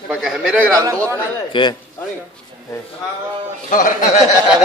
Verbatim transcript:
Para que se mire grandote. ¿Qué?